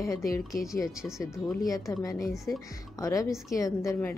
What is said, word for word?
है डेढ़ के जी अच्छे से धो लिया था मैंने इसे। और अब इसके अंदर मैं